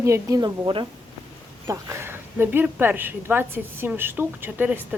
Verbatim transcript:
Одні набори. Так, набір перший, двадцять сім штук, чотириста